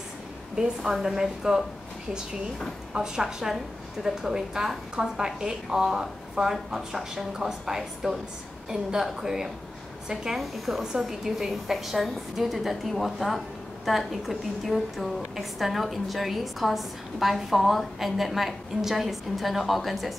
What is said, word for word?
based on the medical history, obstruction to the cloaca caused by egg or foreign obstruction caused by stones in the aquarium. Second, it could also be due to infections due to dirty water. Third, it could be due to external injuries caused by fall, and that might injure his internal organs as well.